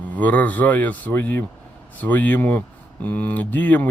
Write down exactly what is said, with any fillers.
виражає своїм, своїми м, діями.